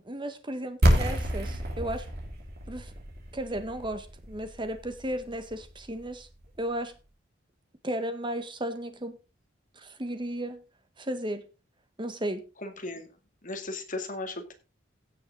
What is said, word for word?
Mas, por exemplo, essas, eu acho que, quer dizer, não gosto, mas se era para ser nessas piscinas, eu acho que era mais sozinha que eu preferiria fazer. Não sei. Compreendo. Nesta situação, acho que